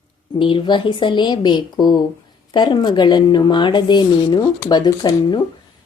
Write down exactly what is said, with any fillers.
ನಿರ್ವಹಿಸಲೇಬೇಕು. ಕರ್ಮಗಳನ್ನು ಮಾಡದೆ ನೀನು ಬದುಕನ್ನು